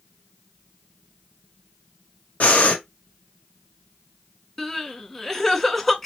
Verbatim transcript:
(no speech)